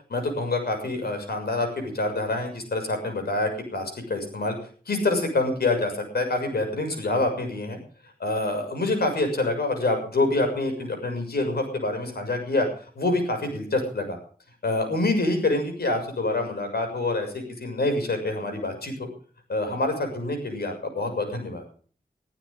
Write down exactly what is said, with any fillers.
मैं तो कहूँगा काफ़ी अ, शानदार आपकी विचारधारा है, जिस तरह से आपने बताया कि प्लास्टिक का इस्तेमाल किस तरह से कम किया जा सकता है, काफ़ी बेहतरीन सुझाव आपने दिए हैं। अ, मुझे काफ़ी अच्छा लगा और जा जो भी आपने एक अपने निजी अनुभव के बारे में साझा किया, वो भी काफ़ी दिलचस्प लगा। अ, उम्मीद यही करेंगे कि आपसे दोबारा मुलाकात हो और ऐसे ही किसी नए विषय पे हमारी बातचीत हो। अ, हमारे साथ जुड़ने के लिए आपका बहुत-बहुत धन्यवाद।